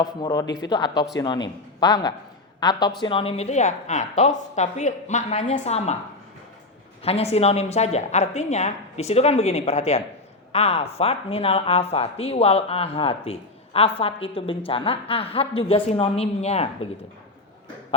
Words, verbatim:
atof muradif itu atof sinonim. Paham nggak? Atof sinonim itu ya atof tapi maknanya sama. Hanya sinonim saja. Artinya di situ kan begini, perhatian. Afat minal afati wal ahati. Afat itu bencana, ahad juga sinonimnya, begitu.